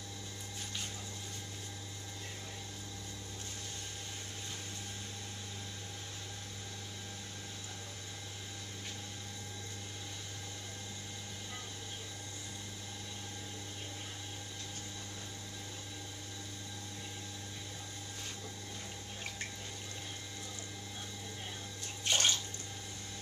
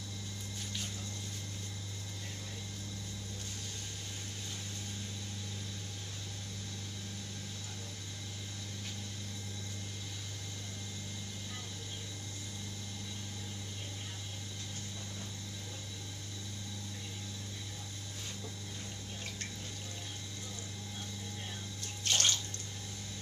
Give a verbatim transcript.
(no speech)